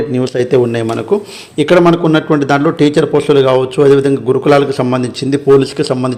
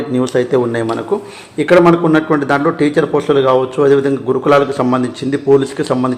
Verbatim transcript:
News అయితే ఉన్నాయి మనకు. ఇక్కడ మనకు ఉన్నటువంటి దాంట్లో టీచర్ పోస్టులు కావచ్చు, అదేవిధంగా గురుకులాలకు సంబంధించింది, పోలీసుకి సంబంధించి